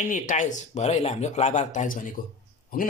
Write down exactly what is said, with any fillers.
नि टाइल्स भएर यसलाई हामीले फ्लावर टाइल्स भनेको हो किन